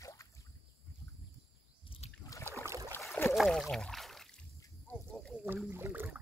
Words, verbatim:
โอ้โอ้โอ้โอ้โอ้